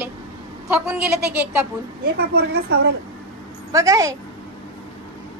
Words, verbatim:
थकून गेले ते केक कापून. एका पोरगाला खावरायला बघा हे